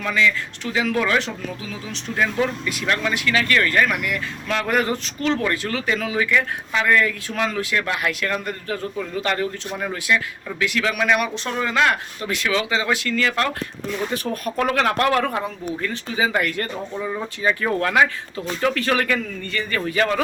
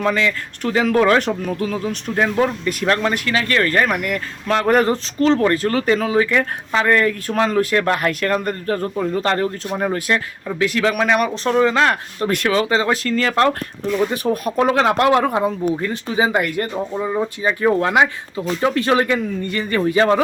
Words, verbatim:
মানে ষ্টুডেণ্ট বোৰ হয় সব নতুন নতুন ষ্টুডেণ্ট বোৰ বেছিভাগ মানে চিনাকি হৈ যায় মানে মই আগতে য'ত স্কুল পঢ়িছিলোঁ টেনলৈকে তাৰে কিছুমান লৈছে বা হাই ছেকেণ্ডাৰী দুটা য'ত পঢ়িলোঁ তাৰেও কিছুমানে লৈছে আৰু বেছিভাগ মানে আমাৰ ওচৰৰে না তো বেছিভাগ তেনেকৈ চিনিয়ে পাওঁ লগতে সব সকলোকে নাপাওঁ আৰু কাৰণ বহুখিনি ষ্টুডেণ্ট আহিছে তো সকলোৰে লগত চিনাকিও হোৱা নাই তো হয়তো পিছলৈকে নিজে নিজে হৈ যাম আৰু